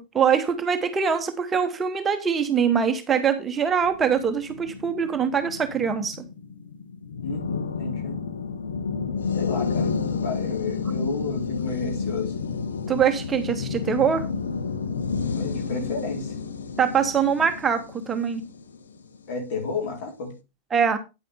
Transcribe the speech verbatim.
Lógico que vai ter criança porque é um filme da Disney, mas pega geral, pega todo tipo de público, não pega só criança. Hum, entendi. Sei lá, cara. Vai, eu, eu, eu fico meio receoso. Tu gosta de quê? De assistir terror? De preferência. Tá passando um macaco também. É terror, macaco? É.